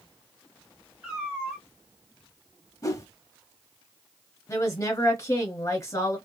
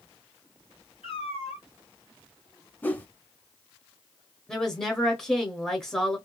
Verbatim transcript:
There was never a king like Solomon.